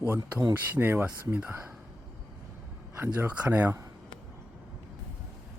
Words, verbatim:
원통 시내에 왔습니다. 한적하네요.